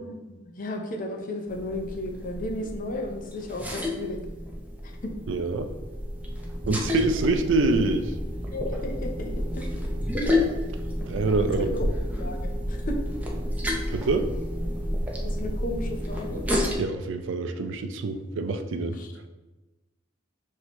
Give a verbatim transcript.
Ja, okay, dann auf jeden Fall neu kriegen können. Demi ist neu und sicher auch sehr schwierig. Ja. Und C ist richtig. dreihundert Euro. Bitte? Das ist eine komische Frage. Ja, auf jeden Fall, da stimme ich dir zu. Wer macht die denn?